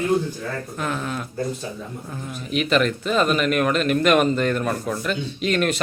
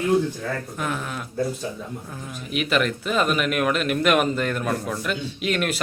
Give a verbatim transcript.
ಈ ತರ ಇತ್ತು. ಅದನ್ನ ನೀವು ನಿಮ್ದೇ ಒಂದು ಇದನ್ನ ಮಾಡ್ಕೊಂಡ್ರೆ ಈಗ ನೀವು